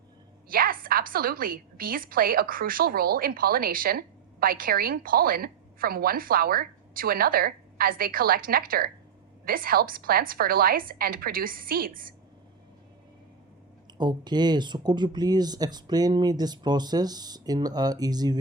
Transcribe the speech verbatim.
Yes, absolutely. Bees play a crucial role in pollination by carrying pollen from one flower to another as they collect nectar. This helps plants fertilize and produce seeds. Okay, so could you please explain me this process in a easy way?